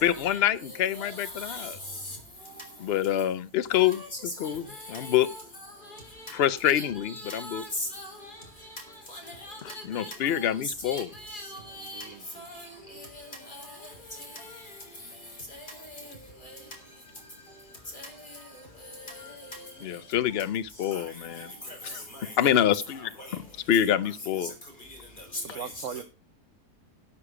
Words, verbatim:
spent one night and came right back to the house. But uh, it's cool. It's cool. I'm booked. Frustratingly, but I'm booked. You know, Spirit got me spoiled. Yeah, Philly got me spoiled, man. I mean, uh, Spirit, Spirit got me spoiled.